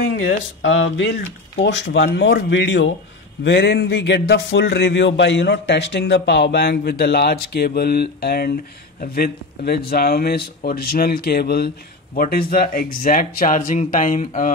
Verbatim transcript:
Is uh, we'll post one more video wherein we get the full review by you know testing the power bank with the large cable and with with Xiaomi's original cable. What is the exact charging time uh,